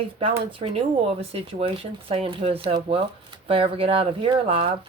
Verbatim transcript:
balance renewal of a situation, saying to herself, well, if I ever get out of here alive,